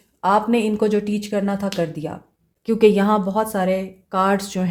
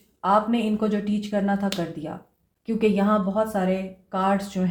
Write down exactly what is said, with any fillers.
आपने इनको जो टीच करना था कर दिया, क्योंकि यहाँ बहुत सारे कार्ड्स जो